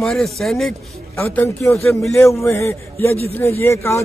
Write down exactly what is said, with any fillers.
हमारे सैनिक आतंकियों से मिले हुए हैं या जिसने ये कहा